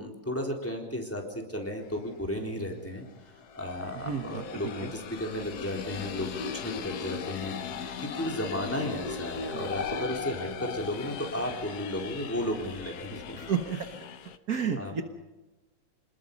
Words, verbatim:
थोड़ा-सा ट्रेंड के हिसाब से चलें तो भी बुरे नहीं रहते हैं। अ हुँ, अ, लोग जी। नोटिस भी करने लग जाते हैं, लोग पूछने भी लग जाते हैं, क्योंकि ज़माना ही ऐसा है और आप अगर उससे हटकर चलोगे ना तो आप उल्लू लगोगे, वो लोग नहीं लगेंगे। ये हाँ।